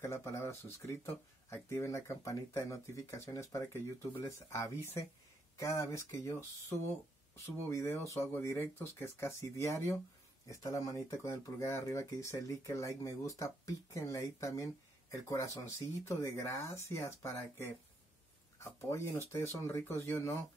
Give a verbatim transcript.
la palabra suscrito, activen la campanita de notificaciones para que YouTube les avise cada vez que yo subo, subo videos o hago directos, que es casi diario. Está la manita con el pulgar arriba que dice like, like, me gusta, píquenle ahí también el corazoncito de gracias para que apoyen. Ustedes son ricos, yo no.